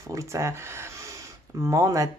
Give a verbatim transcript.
twórcę monet,